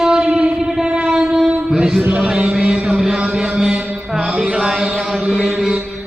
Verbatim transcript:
പരിശുദ്ധ മറിയമേ തമ്പുരാന്റെ അമ്മേ, പാപികളായ ഞങ്ങൾക്ക് വേണ്ടി